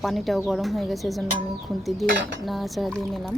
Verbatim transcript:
পানিটাও গরম হয়ে গেছে, এজন্য আমি খুন্তি দিয়ে নাড়াচাড়া দিয়ে নিলাম।